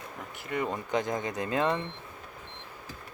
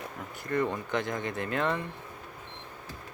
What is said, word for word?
키를 온까지 하게 되면